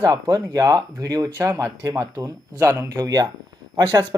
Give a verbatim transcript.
आपण या व्हिडिओच्या माध्यमातून जाणून घेऊया। अशाच